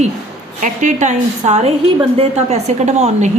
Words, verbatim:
at a time ਸਾਰੇ ਹੀ ਬੰਦੇ ਤਾਂ ਪੈਸੇ ਕਢਵਾਉਣ ਨਹੀਂ